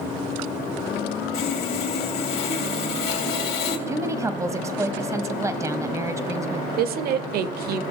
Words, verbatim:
Too many couples exploit the sense of letdown that marriage brings with them. Isn't it a cute